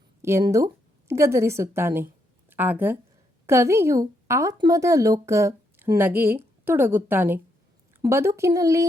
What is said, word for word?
ಎಂದು ಗದರಿಸುತ್ತಾನೆ. ಆಗ ಕವಿಯು ಆತ್ಮದ ಲೋಕ ನಗೆ ತೊಡಗುತ್ತಾನೆ. ಬದುಕಿನಲ್ಲಿ